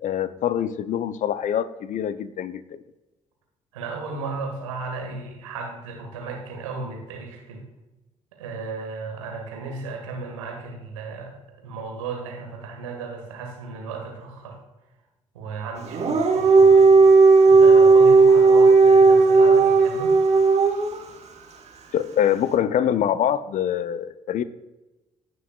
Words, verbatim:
آه، اضطر يسيب لهم صلاحيات كبيرة جدا جدا. انا اول مره بصراحه الاقي حد متمكن قوي من التاريخ كده. آه، انا كان نفسي اكمل معاك ال- الموضوع اللي احنا فتحناه ده، بس حاسس ان الوقت اتاخر وعندي شغل المفروض. انت فاضي بكره نقعد في نفس القعده نتكلم؟ آه، بكرة نكمل مع بعض آه، التاريخ.